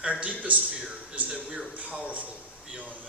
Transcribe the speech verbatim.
Our deepest fear is that we are powerful beyond